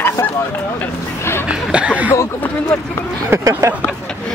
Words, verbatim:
Go, go, go, go, go.